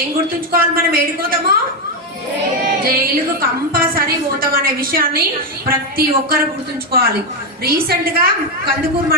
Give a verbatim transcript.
ఏం గుర్తుంచుకోవాలి, మనం ఏడిపోతామో జైలుకు కంపల్సరీ పోతాం అనే విషయాన్ని ప్రతి ఒక్కరు గుర్తుంచుకోవాలి. రీసెంట్ గా కందుకూరు